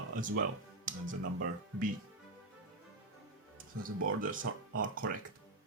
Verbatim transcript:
as well, and the number B. So the borders are, are correct.